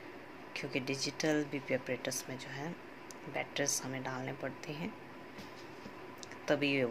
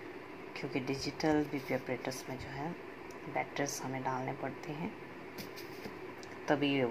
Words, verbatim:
क्योंकि digital BP operators में जो है बैटरीज हमें डालने पड़ती हैं, तभी ये